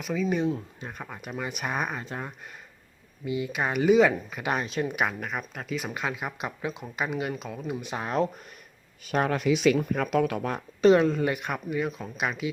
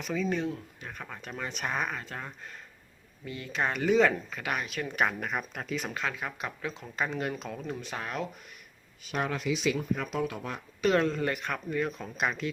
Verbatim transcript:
สักนิดนึงนะครับอาจจะมาช้าอาจจะมีการเลื่อนก็ได้เช่นกันนะครับแต่ที่สำคัญครับกับเรื่องของการเงินของหนุ่มสาวชาวราศีสิงห์นะครับต้องตอบว่าเตือนเลยครับเรื่องของการที่